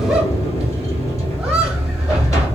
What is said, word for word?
(no speech)